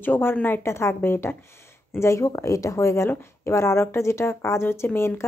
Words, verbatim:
ওভারনাইটটা থাকবে এটা। যাই হোক, এটা হয়ে গেল। এবার আরও একটা যেটা কাজ হচ্ছে, মেন কাজ,